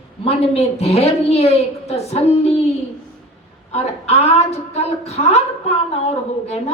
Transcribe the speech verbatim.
मन में धैर्य, एक तसल्ली। और आजकल खान पान और हो गए ना।